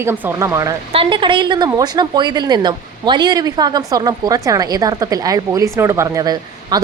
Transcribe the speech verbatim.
സ്വർണ്ണമാണ്. തന്റെ കടയിൽ നിന്ന് മോഷണം പോയതിൽ നിന്നും വലിയൊരു വിഭാഗം സ്വർണം കുറച്ചാണ് യഥാർത്ഥത്തിൽ അയാൾ പോലീസിനോട് പറഞ്ഞത്.